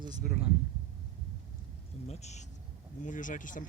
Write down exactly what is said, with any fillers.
ze zbiorami ten mecz. Mówił, że jakieś tam